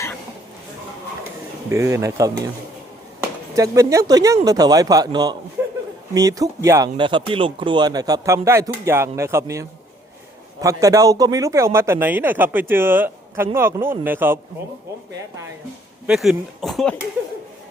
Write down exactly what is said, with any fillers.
เด้อนะครับนี่จากเป็นยังตัวยังเราถวายพระเนาะมีทุกอย่างนะครับที่โรงครัวนะครับทำได้ทุกอย่างนะครับนี่ผักกระเดาก็ไม่รู้ไปเอามาแต่ไหนนะครับไปเจอข้างนอกนู่นนะครับผมผมแปะตายไปขึ้นโอ้ย